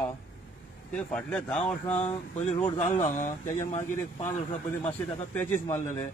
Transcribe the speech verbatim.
ते फाटल्या धा वर्सां पयलीं रोड जाल्लो हांगा, तेजे मागीर एक पांच वर्सां पयलीं मातशे ताका पॅचीस मारलेले.